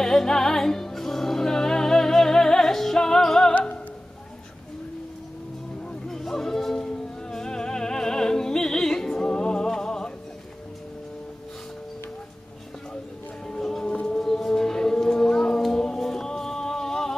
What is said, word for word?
Ein Frescher